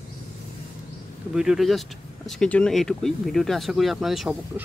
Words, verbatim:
তো ভিডিওটা জাস্ট আজকের জন্য এইটুকুই। ভিডিওটা আশা করি আপনাদের সব